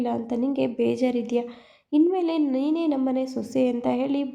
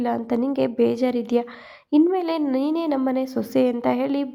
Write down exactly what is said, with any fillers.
ಇಲ್ಲ ಅಂತ ನಿಂಗೆ ಬೇಜಾರಿದೆಯಾ? ಇನ್ಮೇಲೆ ನೀನೇ ನಮ್ಮನೆ ಸೊಸೆ ಅಂತ ಹೇಳಿ